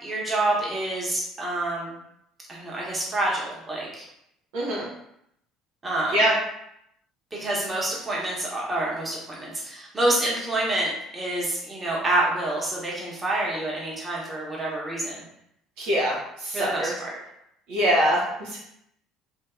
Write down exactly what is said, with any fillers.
your job is, um, I don't know, I guess fragile, like, um, Yeah. because most appointments are most appointments, most employment is, you know, at will, so they can fire you at any time for whatever reason, Yeah, for the most so part. yeah.